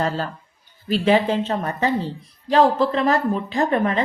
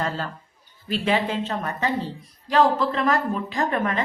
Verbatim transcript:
विद्यार्थ्यांच्या मातांनी या उपक्रमात मोठ्या प्रमाणात